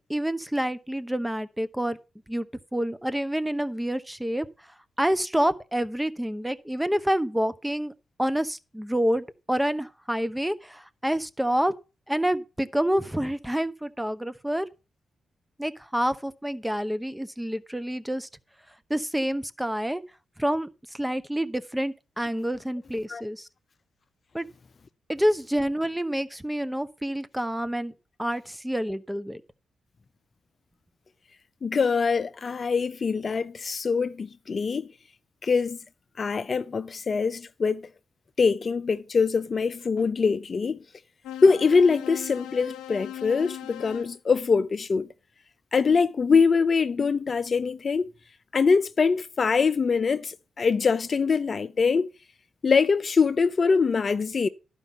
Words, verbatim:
even slightly dramatic or beautiful or even in a weird shape, I stop everything. Like even if I'm walking on a s- road or on highway, I stop and I become a full-time photographer. Like half of my gallery is literally just the same sky from slightly different angles and places. But it just genuinely makes me, you know, feel calm and artsy a little bit. Girl, I feel that so deeply because I am obsessed with taking pictures of my food lately. No, even like the simplest breakfast becomes a photo shoot. I'll be like, wait, wait, wait, don't touch anything. And then spend five minutes adjusting the lighting like I'm shooting for a magazine.